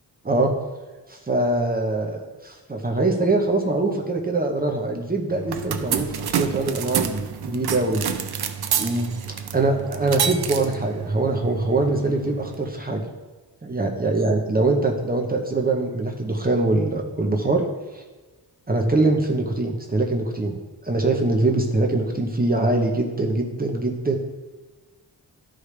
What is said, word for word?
اه. ف... ف- فهي السجاير خلاص معروفه كده كده اضرارها. الفيب بقى لسه مش معروف، لسه طالع انواع جديده وال... مم. انا انا احب اقول لك حاجه، هو هو هو أنا بالنسبه لي الفيب اخطر في حاجه. يعني يعني يعني لو انت لو انت سيبك بقى من من ناحيه الدخان وال- والبخار، انا هتكلم في النيكوتين، استهلاك النيكوتين. انا شايف ان الفيب استهلاك النيكوتين فيه عالي جدا جدا جدا.